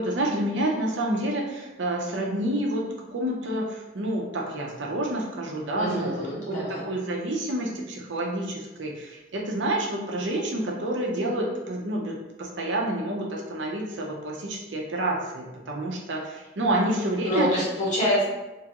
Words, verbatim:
Ты знаешь, для меня это на самом деле, э, сродни вот какому-то, ну, так я осторожно скажу, да, з Мгм. какой-то Так. такой зависимости психологической. Это, знаешь, вот про женщин, которые делают п п ну, б постоянно не могут остановиться вот пластические операции, потому что, ну, они всё время Ну, то есть получается